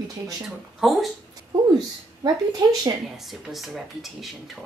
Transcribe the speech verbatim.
Reputation. Whose? Whose? Reputation. Yes, it was the Reputation tour.